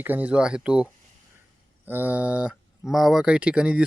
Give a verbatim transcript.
ठिकाणी जो आहे तो मावा काही ठिकाणी दिसतो.